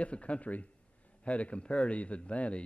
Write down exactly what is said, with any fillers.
If a country had a comparative advantage